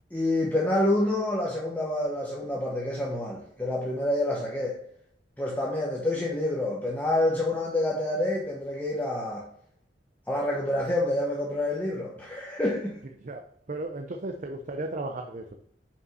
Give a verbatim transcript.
Y penal uno, la segunda, la segunda parte, que es anual, que la primera ya la saqué. Pues también, estoy sin libro. Penal seguramente gatearé y tendré que ir a, a la recuperación, que ya me compraré el libro. Ya, pero entonces te gustaría trabajar de eso.